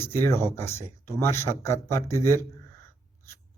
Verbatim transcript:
স্ত্রীর হক আছে। তোমার সাক্ষাৎ প্রার্থীদের